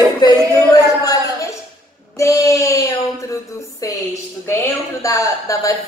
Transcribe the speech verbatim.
Dentro do cesto, dentro da, da